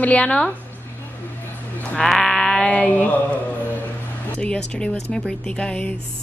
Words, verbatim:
Emiliano? Hi. So yesterday was my birthday, guys.